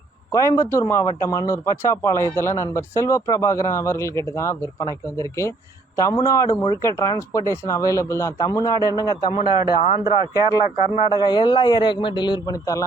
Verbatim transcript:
கோயம்புத்தூர் மாவட்டம் அன்னூர் பச்சாப்பாளையத்தில் நண்பர் செல்வ பிரபாகரன் அவர்கள்கிட்ட தான் விற்பனைக்கு வந்திருக்கு. தமிழ்நாடு முழுக்க டிரான்ஸ்போர்ட்டேஷன் அவைலபிள் தான். தமிழ்நாடு என்னங்க, தமிழ்நாடு, ஆந்திரா, கேரளா, கர்நாடகா எல்லா ஏரியாவுக்குமே டெலிவரி பண்ணி தரலாம்.